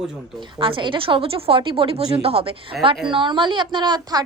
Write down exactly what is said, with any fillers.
পর্যন্ত। আচ্ছা, এটা সর্বোচ্চ ফর্টি বডি পর্যন্ত হবে, বাট নরমালি আপনারা